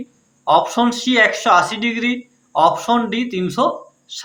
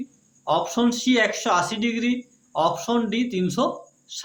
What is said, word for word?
option C একশো আশি degree, option D তিনশো